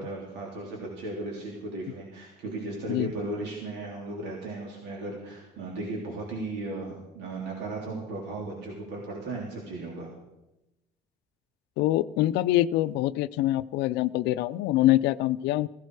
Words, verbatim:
ख़ासतौर से बच्चे अगर इस चीज़ को देख लें, क्योंकि जिस तरह की जी, परवरिश में हम लोग रहते हैं उसमें अगर अ, देखिए बहुत ही अ, अ, नकारात्मक प्रभाव बच्चों के ऊपर पड़ता है इन सब चीज़ों का। तो उनका भी एक बहुत ही अच्छा मैं आपको एग्जांपल दे रहा हूँ। उन्होंने क्या काम किया